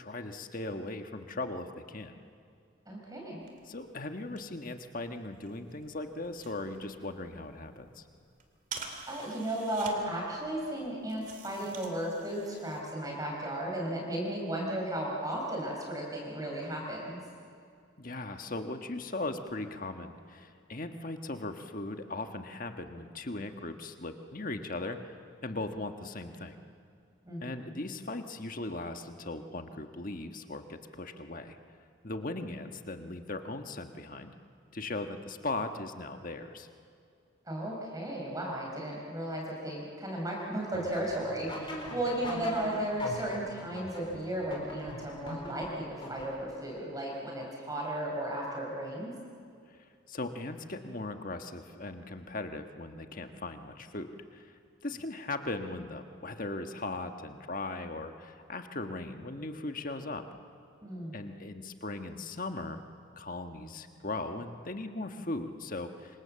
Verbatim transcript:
try to stay away from trouble if they can. Okay. So, have you ever seen ants fighting or doing things like this, or are you just wondering how it happens? Oh, you know, well, I've actually seen ants fighting over food scraps in my backyard, and it made me wonder how often that sort of thing really happens. Yeah, so what you saw is pretty common. Ant fights over food often happen when two ant groups live near each other and both want the same thing. And these fights usually last until one group leaves or gets pushed away. The winning ants then leave their own scent behind to show that the spot is now theirs. Oh, okay. Wow, I didn't realize that they kind of mark, mark their territory. Well, you know, then are there certain times of year when ants are more likely to fight over food, like when it's hotter or after it rains? So ants get more aggressive and competitive when they can't find much food. This can happen when the weather is hot and dry or after rain when new food shows up. Hmm. And in spring and summer, colonies grow and they need more food, so